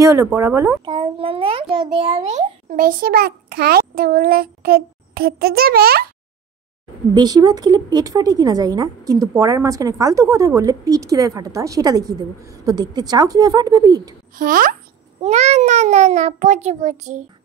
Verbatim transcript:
কি হলো পড়া বলো? তার মানে যদি আমি বেশি ভাত খাই তাহলে খেতে যাবে। বেশি ভাত খেলে পেট ফাটে কিনা জানি না, কিন্তু পড়ার মাঝখানে ফালতু কথা বললে পিঠ কিভাবে ফাটাতে হয় সেটা দেখিয়ে দেবো। তো দেখতে চাও কিভাবে ফাটবে পিঠ? হ্যাঁ, না না না না পচি পচি